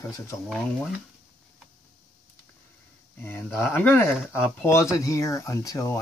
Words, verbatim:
because it's a long one. And uh, I'm going to uh, pause it here until